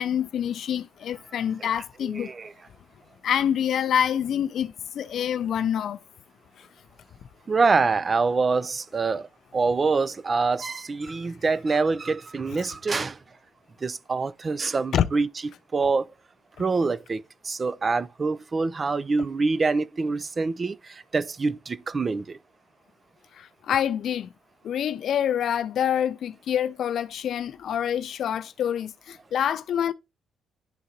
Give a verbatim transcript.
and finishing a fantastic book and realizing it's a one off. Right, I was uh, overs a series that never get finished. This author some pretty po- prolific, so I'm hopeful. How you read anything recently that you'd recommend it? I did read a rather quicker collection or a short stories last month.